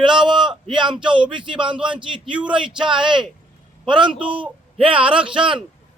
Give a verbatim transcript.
मिळावं ही आमच्या ओबीसी बांधवांची तीव्र इच्छा आहे, परंतु हे आरक्षण